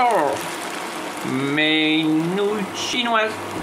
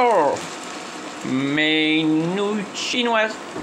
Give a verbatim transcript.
Oh, mes nouilles chinoises.